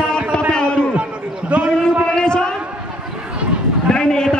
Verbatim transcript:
तपाईहरु दौड्नु पर्नेछ दाहिने यता